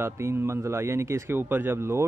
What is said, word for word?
तीन मंजिला, यानी कि इसके ऊपर जब लोड